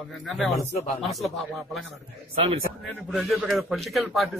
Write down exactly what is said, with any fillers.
నిర్ణయం మనసులో బలంగా నేను ఇప్పుడు పొలిటికల్ పార్టీ